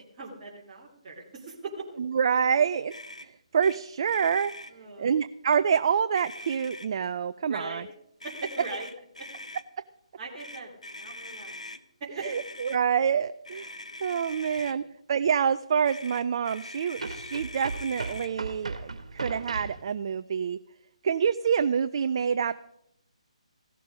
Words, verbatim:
haven't met a doctor, so Right? For sure. Ugh. And are they all that cute? No, come on. Right. Right. Like I said, count me out. Right? Oh, man. But, yeah, as far as my mom, she she definitely coulda had a movie. Can you see a movie made up